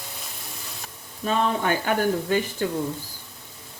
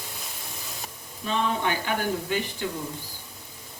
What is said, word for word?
Now I add in the vegetables.